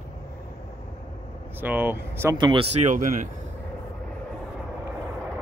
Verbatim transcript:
So something was sealed in it.